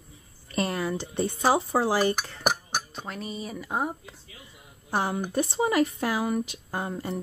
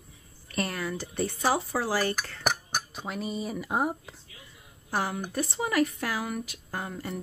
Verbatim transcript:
and they sell for like twenty and up. Um, this one I found, um, and